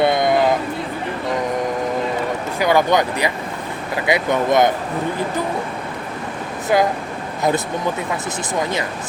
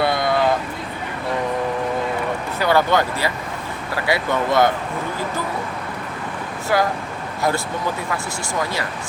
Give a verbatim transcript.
uh, uh, khususnya orang tua gitu ya, terkait bahwa guru itu se- harus memotivasi siswanya